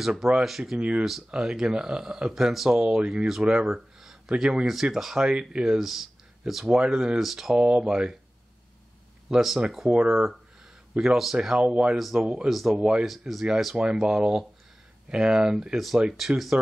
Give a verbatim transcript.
use a brush, you can use uh, again a, a pencil, you can use whatever. But again, we can see the height is it's wider than it is tall by less than a quarter. We could also say how wide is the is the white is the ice wine bottle, and it's like two thirds.